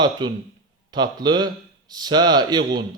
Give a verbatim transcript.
Hatun tatlı, saigun